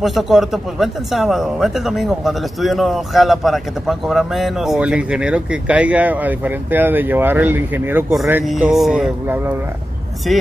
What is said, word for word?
puesto corto, pues vente el sábado, vente el domingo, cuando el estudio no jala para que te puedan cobrar menos. O el que... ingeniero que caiga, a diferente de llevar el ingeniero correcto, sí, sí. bla, bla, bla. Sí.